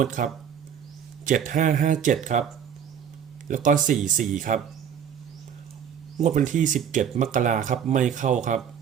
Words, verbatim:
ครับเจ็ดห้าห้าเจ็ดครับแล้วก็สี่สี่ครับงวดวันที่สิบเจ็ดมกราครับไม่เข้าครับ